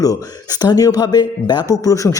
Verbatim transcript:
স্থানীয়ভাবে ব্যাপক প্রশংসা